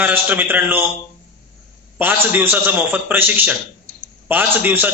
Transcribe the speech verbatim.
महाराष्ट्र मित्रांनो, पाच दिवसाचं मोफत प्रशिक्षण, पाच दिवसाचं